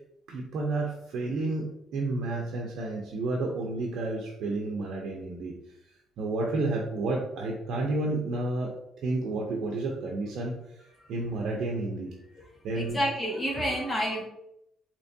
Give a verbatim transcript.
People are failing in maths and science. You are the only guy who's failing in Marathi and Hindi. Now, what will happen? What I can't even uh, think what what is the condition in Marathi and Hindi. Then Exactly. Even I